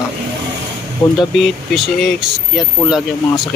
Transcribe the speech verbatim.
Honda Beat, P C X, yan po lagi ang mga sakit.